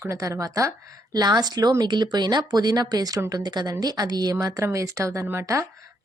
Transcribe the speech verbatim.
వేసుకున్న తర్వాత లాస్ట్లో మిగిలిపోయిన పుదీనా పేస్ట్ ఉంటుంది కదండి, అది ఏమాత్రం వేస్ట్ అవ్వదన్నమాట.